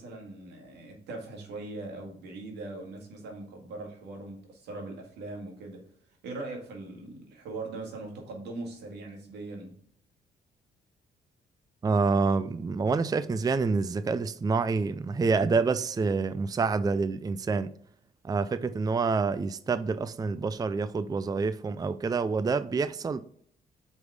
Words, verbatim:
مثلا تافهة شوية أو بعيدة، أو الناس مثلا مكبرة الحوار ومتأثرة بالأفلام وكده. إيه رأيك في الحوار ده مثلا وتقدمه السريع نسبيا؟ آه هو أنا شايف نسبيا إن الذكاء الاصطناعي هي أداة بس آه، مساعدة للإنسان. آه فكرة إن هو يستبدل أصلا البشر، ياخد وظائفهم أو كده، وده بيحصل